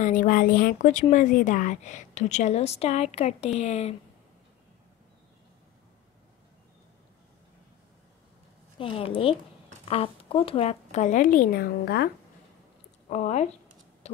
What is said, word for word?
आने वाले हैं कुछ मज़ेदार, तो चलो स्टार्ट करते हैं। पहले आपको थोड़ा कलर लेना होगा और